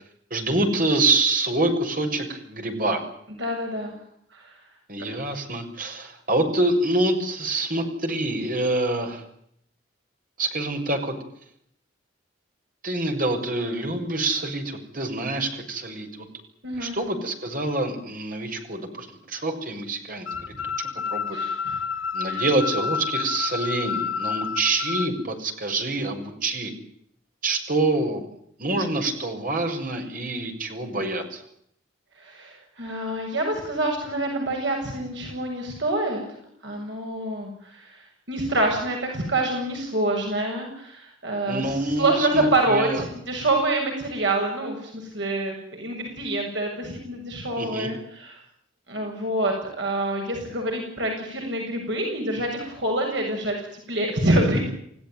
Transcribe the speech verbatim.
Ждут, э, свой кусочек гриба. Да-да-да. Ясно. А вот, э, ну вот смотри, э, скажем так вот, ты иногда вот, э, любишь солить, вот ты знаешь, как солить. Вот Мгм. что бы ты сказала новичку? Допустим, пришел к тебе мексиканец, говорит: "Хочу попробовать наделать русских солений. Научи, подскажи, обучи". Что нужно, что важно и чего бояться? А, я бы сказала, что, наверно, бояться ничего не стоит. Оно не страшное, так скажем, не сложное. Э, Ну ну, сложно запороть, смотря дешевые материалы, ну, в смысле, ингредиенты относительно дешевые. Мгм. Э, вот. А если говорить про кефирные грибы, не держать их в холоде, а держать в тепле всё-таки.